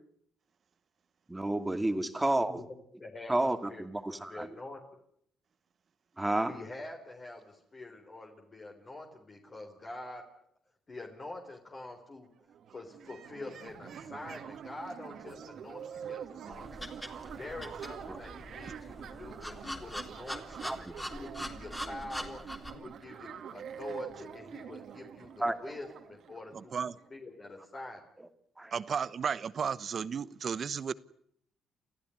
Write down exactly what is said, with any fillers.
No, but he was called, called of the Most High. Huh? He had to have the Spirit in order to be anointed, because God, the anointing comes to fulfill an assignment. God don't just anoint you just to anoint you. There is something that he needs you to do when he will anoint you. He will give you power, he will give you authority, and he will give you the right wisdom in order to Apostle, fulfill that assignment. Apostle, right, Apostle. So you, so this is what